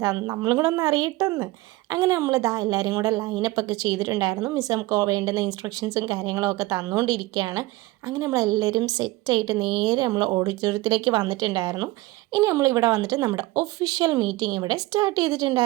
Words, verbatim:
നമ്മളും കൂടെ ഒന്ന് അറിയട്ടെന്ന്. അങ്ങനെ നമ്മൾ ഇതാ എല്ലാവരും കൂടെ ലൈനപ്പൊക്കെ ചെയ്തിട്ടുണ്ടായിരുന്നു. മിസ് നമുക്ക് വേണ്ടുന്ന ഇൻസ്ട്രക്ഷൻസും കാര്യങ്ങളും ഒക്കെ തന്നുകൊണ്ടിരിക്കുകയാണ്. അങ്ങനെ നമ്മളെല്ലാവരും സെറ്റായിട്ട് നേരെ നമ്മൾ ഓഡിറ്റോറിയത്തിലേക്ക് വന്നിട്ടുണ്ടായിരുന്നു. ഇനി നമ്മളിവിടെ വന്നിട്ട് നമ്മുടെ ഒഫീഷ്യൽ മീറ്റിംഗ് ഇവിടെ സ്റ്റാർട്ട് ചെയ്തിട്ടുണ്ടായിരുന്നു.